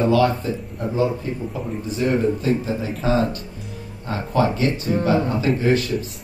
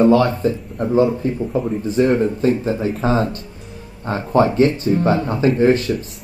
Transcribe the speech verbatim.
a life that a lot of people probably deserve and think that they can't uh, quite get to, mm. but I think Urship's